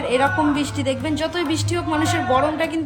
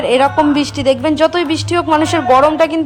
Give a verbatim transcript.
এরকম বৃষ্টি দেখবেন, যতই বৃষ্টি হোক মানুষের গরমটা কিন্তু